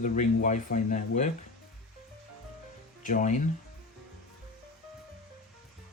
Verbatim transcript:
the Ring Wi-Fi network, join,